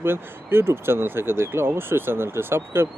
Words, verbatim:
YouTube channel থেকে দেখলে অবশ্যই চ্যানেলটি সাবস্ক্রাইব